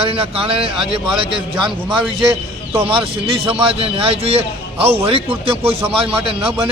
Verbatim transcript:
ના કારણે આજે બાળકે જાન ગુમાવી છે, તો અમારા સિંધી સમાજને ન્યાય જોઈએ. આવું વળી કૃત્ય કોઈ સમાજ માટે ન બને.